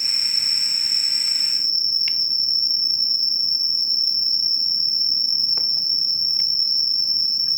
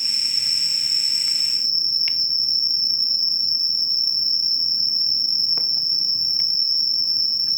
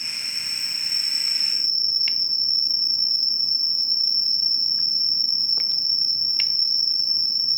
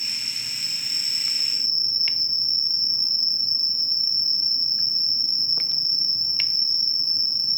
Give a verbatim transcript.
(no speech)